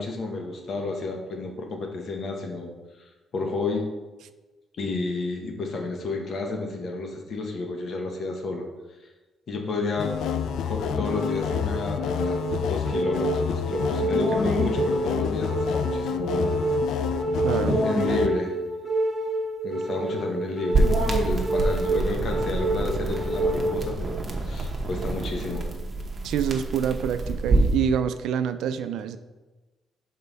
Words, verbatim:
muchísimo me gustaba, lo hacía pues no por competencia ni nada, sino por hobby. Y, y, pues también estuve en clase, me enseñaron los estilos y luego yo ya lo hacía solo. Y yo podría correr todos los días irme a, a dos kilómetros, dos kilómetros y medio, que no es mucho, pero todos los días hacía muchísimo. Claro. En libre. Me gustaba mucho también el libre. El para, luego alcancé a lograr hacer la mariposa, pero cuesta muchísimo. Sí, eso es pura práctica y, y digamos que la natación a veces